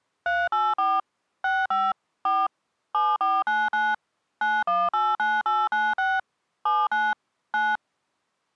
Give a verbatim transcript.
(no speech)